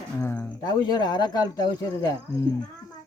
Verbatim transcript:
தவிச்சோறு அரைக்கால் தவிச்சோறு தான்